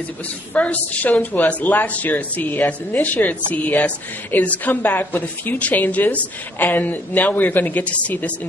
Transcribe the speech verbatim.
It was first shown to us last year at C E S, and this year at C E S, it has come back with a few changes, and now we're going to get to see this in